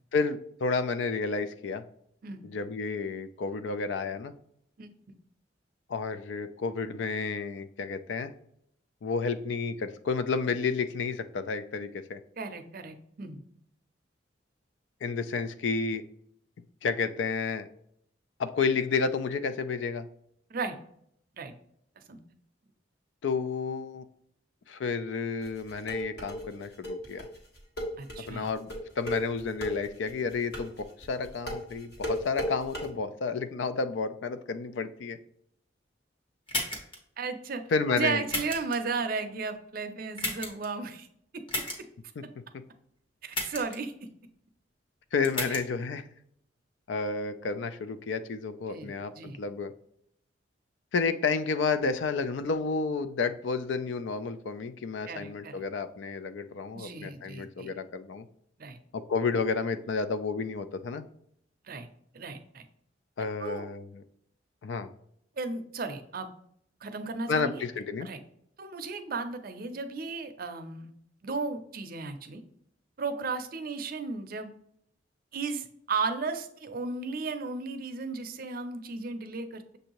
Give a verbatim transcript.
फिर थोड़ा मैंने रियलाइज़ किया, हुँ, जब ये कोविड वगैरह आया ना, हुँ, हुँ। और कोविड में क्या कहते हैं, वो हेल्प नहीं कर कोई मतलब मेरे लिए लिख नहीं सकता था एक तरीके से। Correct, correct. Hmm, in the sense कि क्या कहते हैं, अब कोई लिख देगा तो मुझे कैसे भेजेगा? Right, right. कसम से। तो फिर मैंने ये काम करना शुरू किया अपना, अच्छा। और तब मैंने उस दिन रियलाइज़ किया कि अरे ये तो बहुत सारा काम है भई, बहुत सारा काम होता है, बहुत सारा लिखना होता है, बहुत मेहनत करनी पड़ती है। अच्छा, फिर मुझे मैंने एक्चुअली ना मज़ा आ रहा है कि आपकी लाइफ़ में ऐसे सब हुआ होगी। सॉरी। फिर मैंने जो है अ, करना शुरू किया चीज़ों को जी, अपने आप, जी। मतलब फिर एक टाइम के बाद ऐसा लगा, मतलब वो that was the new normal for me कि मैं करेक्ट, असाइनमेंट्स करेक्ट। वगैरह अपने रगड़ रहा हूँ, जी, अपने जी, असाइनमेंट्स जी। वगैरह कर रहा हूँ। राइट, और कोविड वगैरह में इतना ज़्यादा वो भी नहीं होता था ना। Right, right, right. अ, तो हाँ, एन सॉरी, आप खत्म करना ना, ना चाहेंगे? Please continue. राइट। तो मुझे एक बात बताइए जब ये अम, दो चीज़ें हैं एक्चुअली। प्रोक्रास्टिनेशन जब इज़ आलस the only and only reason जिससे हम चीज़ें डिले करते हैं?